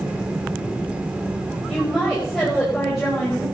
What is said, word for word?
You might settle it by drawing